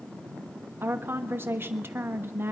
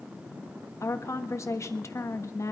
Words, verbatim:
Our conversation turned